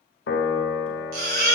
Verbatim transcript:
(no speech)